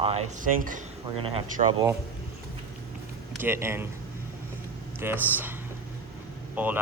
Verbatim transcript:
I think we're gonna have trouble getting this bolt